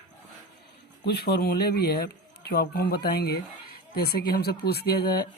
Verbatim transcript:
कुछ फॉर्मूले भी है जो आपको हम बताएंगे। जैसे कि हमसे पूछ दिया जाए